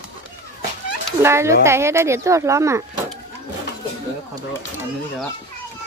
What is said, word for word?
Rồi lúc tại hết đã để tốt lắm mà.